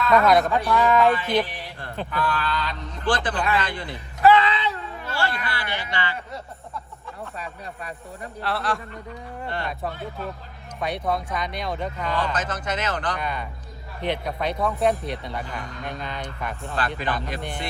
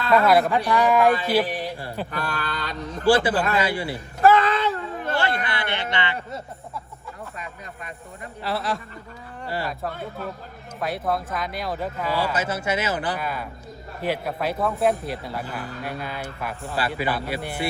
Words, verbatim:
มาหาแล้วก็มาถ่ายคลิปบัวแต่บอกถ่ายอยู่นี่โอ้ยห้าแดกหนักเอาฝากเนื้อฝากตัวน้ำเอาเอาฝากช่องยูทูบไฟทองชาแนลด้วยค่ะอ๋อไฟทองชาแนลเนาะเพจกับไฟทองแฟนเพจนั่นแหละค่ะง่ายๆฝากพี่น้องติดตามเอฟซี